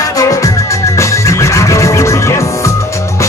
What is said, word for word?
(no speech)